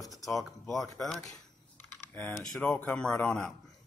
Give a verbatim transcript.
The talk block back, and it should all come right on out.